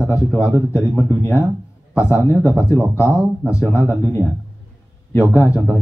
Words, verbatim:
Raffi Waldo jadi mendunia, pasarannya udah pasti lokal, nasional, dan dunia. Yoga contohnya.